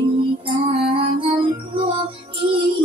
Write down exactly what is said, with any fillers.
kangenku